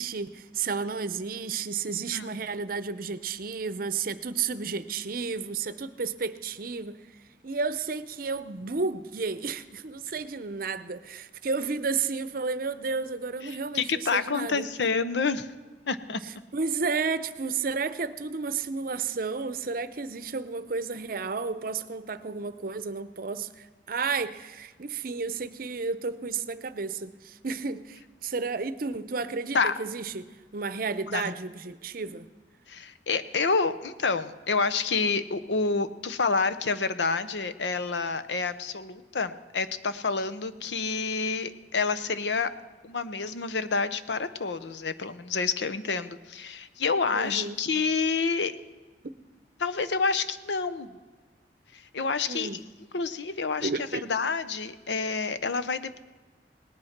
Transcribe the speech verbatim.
se ela não existe, se existe uma realidade objetiva, se é tudo subjetivo, se é tudo perspectiva. E eu sei que eu buguei, não sei de nada. Fiquei ouvindo assim e falei, meu Deus, agora eu não realmente O que que tá acontecendo? Pois é, tipo, será que é tudo uma simulação? Será que existe alguma coisa real? Eu posso contar com alguma coisa? Não posso? Ai, enfim, eu sei que eu tô com isso na cabeça. Será? E tu, tu acredita que Tá. existe uma realidade objetiva? E- Eu, então, eu acho que o, o- tu falar que a verdade ela é absoluta, é tu tá falando que ela seria uma mesma verdade para todos, é pelo menos é isso que eu entendo. E eu acho Uhum, que talvez eu acho que não. Eu acho que, hum, inclusive, eu acho que a verdade é, ela vai